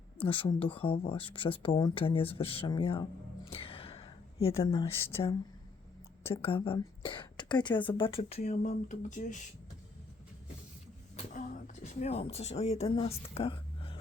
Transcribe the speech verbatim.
naszą duchowość przez połączenie z Wyższym Ja. jedenaście. Ciekawe. Czekajcie, ja zobaczę, czy ja mam tu gdzieś... O, gdzieś miałam coś o jedenastkach.